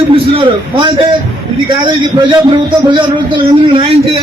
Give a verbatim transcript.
పిలుస్తున్నారు. మా అయితే ఇది కాదు, ఇది ప్రజాప్రభుత్వం. ప్రజాప్రభుత్వం అందరూ న్యాయం చేయాలి.